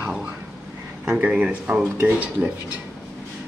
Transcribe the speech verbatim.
Wow, I'm going in this old gated lift.